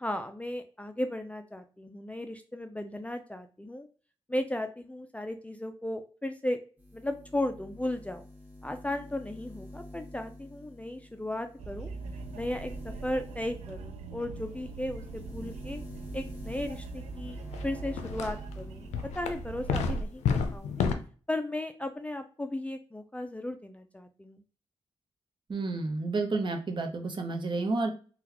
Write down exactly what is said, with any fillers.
हाँ, मैं आगे बढ़ना चाहती हूँ, नए रिश्ते में बंधना चाहती हूँ। मैं चाहती हूँ सारी चीज़ों को फिर से मतलब छोड़ दूँ, भूल जाऊँ। आसान तो नहीं होगा पर चाहती हूँ नई शुरुआत करूँ, नया एक सफ़र तय करूँ और जो भी है उसे भूल के एक नए रिश्ते की फिर से शुरुआत करूँ। पता है भरोसा अभी नहीं कर पाऊँगी, पर मैं अपने आप को भी एक मौका ज़रूर देना चाहती हूँ। हुँ, बिल्कुल मैं आपकी बातों को समझ रही हूँ और